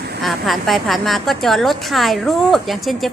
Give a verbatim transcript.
ผ่านไปผ่านมาก็จอดรถถ่ายรูปอย่างเช่นเจ